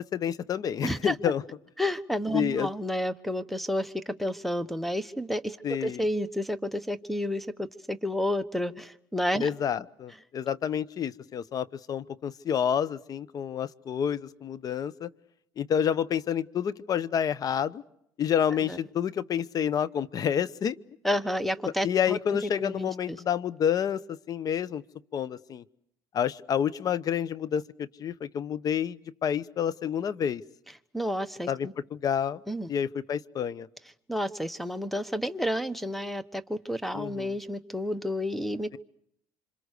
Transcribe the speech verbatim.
Antecedência também. Então, É sim, eu normal, né, porque uma pessoa fica pensando, né: "E se der e se acontecer Sim. isso? E se acontecer aquilo? E se acontecer aquilo outro?", né. Exato, exatamente isso, assim, eu sou uma pessoa um pouco ansiosa, assim, com as coisas, com mudança, então eu já vou pensando em tudo que pode dar errado, e geralmente Aham. tudo que eu pensei não acontece. Aham, e E acontecem aí quando outros chega no momento imprevistos. da mudança, assim mesmo, supondo, assim, acho a última grande mudança que eu tive foi que eu mudei de país pela segunda vez. Eu Nossa, isso estava em Portugal, hum. e aí fui pra Espanha. Nossa, isso é uma mudança bem grande, né, até cultural Uhum. mesmo e tudo, e me Sim.